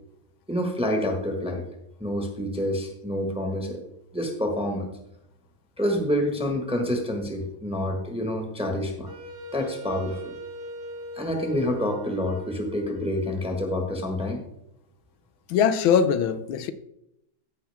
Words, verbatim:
You know, flight after flight. No speeches, no promises, just performance. Trust builds on consistency, not, you know, charisma. That's powerful. And I think we have talked a lot. We should take a break and catch up after some time. Yeah, sure, brother. Let's